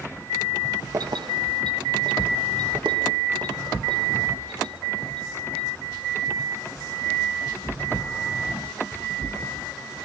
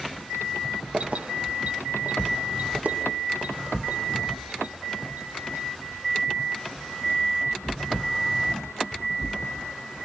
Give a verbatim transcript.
(no speech)